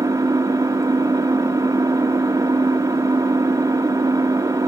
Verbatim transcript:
(no speech)